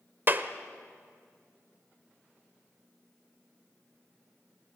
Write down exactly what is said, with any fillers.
(no speech)